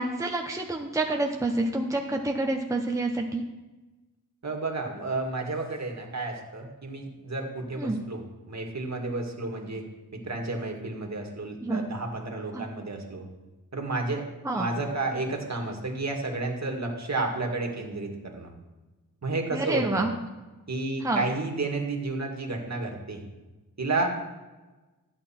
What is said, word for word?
त्यांचं लक्ष तुमच्याकडेच बसेल, तुमच्या कथेकडेच बसेल यासाठी. अ, बघा अ, माझ्याकडे ना काय असतं, की मी जर कुठे हं. बसलो, मैफिलमध्ये बसलो म्हणजे मित्रांच्या मैफिलमध्ये असलो, द हां. दहा पंधरा हां. लोकांमध्ये असलो, तर माझे हां. माझं का एकच काम असतं, की या सगळ्यांचं लक्ष आपल्याकडे केंद्रित करणं. मग हे कसं अरे होतं, वाह! की हां. काहीही दैनंदिन जीवनात जी घटना घडते, तिला